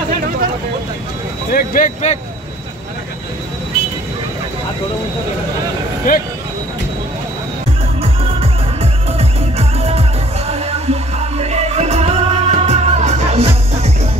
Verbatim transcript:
back back back back